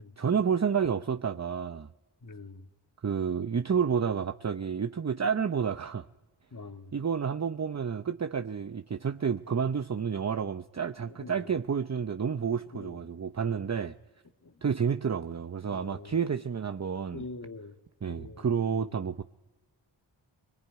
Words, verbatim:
전혀 볼 생각이 없었다가 음, 그 유튜브를 보다가 갑자기 유튜브에 짤을 보다가 아, 이거는 한번 보면은 끝때까지 이렇게 절대 그만둘 수 없는 영화라고 하면서 짤, 잠깐 짧게 음, 보여주는데 너무 보고 싶어져가지고 봤는데 되게 재밌더라고요. 그래서 아마 기회 어, 되시면 한번, 음, 예, 그것도 한번 보-